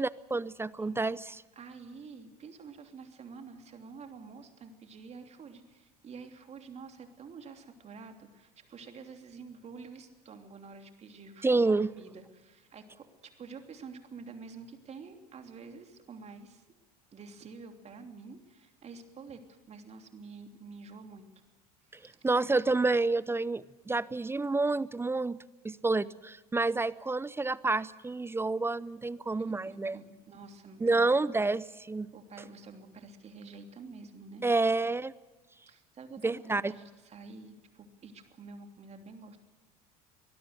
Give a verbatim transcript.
né, quando isso acontece. Aí, principalmente aos finais de semana, se eu não levo almoço, tenho que pedir iFood. E iFood, nossa, é tão já saturado. Tipo, chega às vezes embrulha o estômago na hora de pedir Sim. comida. Aí, tipo, de opção de comida mesmo que tem, às vezes, o mais decível pra mim é espoleto. Mas, nossa, me, me enjoa muito. Nossa, eu também, eu também já pedi muito, muito espoleto. Mas aí quando chega a parte que enjoa, não tem como mais, né? Nossa. Não desce. O estômago parece que rejeita mesmo, né? É, Sabe o que eu tenho verdade. vontade de sair, tipo, e de comer uma comida bem gostosa?